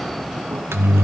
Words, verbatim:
(no speech)